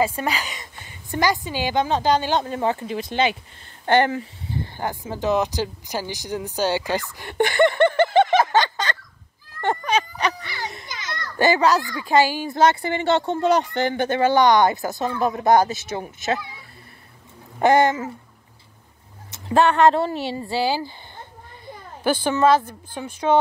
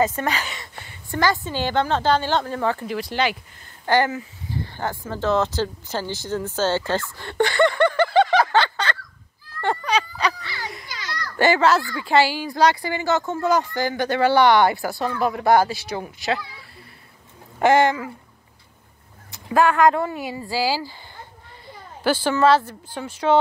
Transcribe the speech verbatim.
It's a, it's a mess in here, but I'm not down the allotment anymore. I can do it a leg. Um, that's my daughter pretending she's in the circus. They're raspberry canes. Like I said, we ain't got to crumble off them, but they're alive, so that's all I'm bothered about at this juncture. Um, that had onions in. There's some ras some straw.